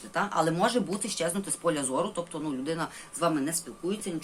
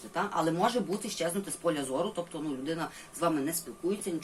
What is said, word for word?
Та? Але може бути щезнути з поля зору, тобто ну, людина з вами не спілкується,